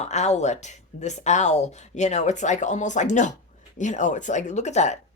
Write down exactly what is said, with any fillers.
owlet, this owl, you know, it's like almost like, no, you know, it's like, look at that.